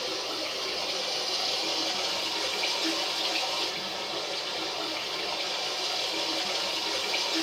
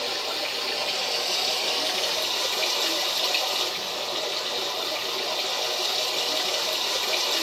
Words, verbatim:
(no speech)